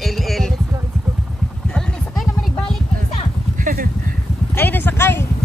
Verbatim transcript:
L L. Let's go, let's go. Wala, nagsakay naman nagbalik na isa. Ay, nasakay.